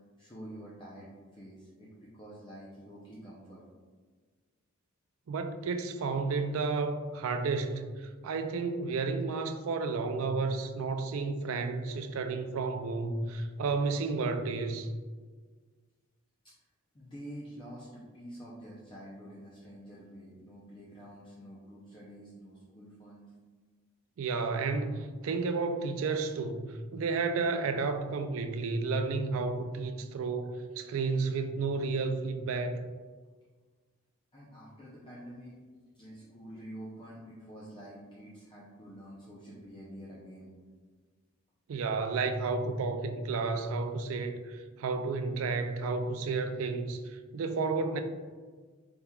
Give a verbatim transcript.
show your tired face. It because like low key comfort. But kids found it the hardest. I think wearing mask for long hours, not seeing friends, studying from home, uh, missing birthdays. They lost a piece of their childhood in a stranger way. No playgrounds, no group studies, no school fun. Yeah, and think about teachers too. They had to adapt completely, learning how to teach through screens with no real feedback. And after the pandemic, when school reopened, it was like kids had to learn social behavior again. Yeah, like how to talk in class, how to sit, how to interact, how to share things. They forgot